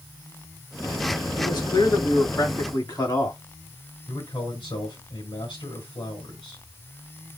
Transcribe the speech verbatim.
It's clear that we were practically cut off. He would call himself a master of flowers.